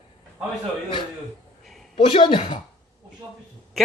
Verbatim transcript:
하고 있어. 이거 이거. 뽀시하냐? 뽀시 앞에 있어.